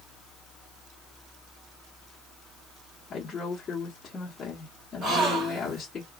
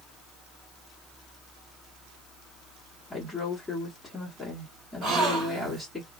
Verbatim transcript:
I drove here with Timothy, and on the way I was th